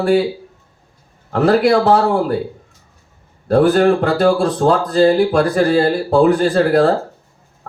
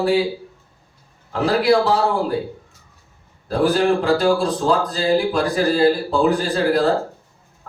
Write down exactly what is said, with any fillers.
ఉంది, అందరికీ ఆ భారం ఉంది. దైవజనులు ప్రతి ఒక్కరు సువార్త చేయాలి, పరిచర్య చేయాలి. పౌలు చేశాడు కదా,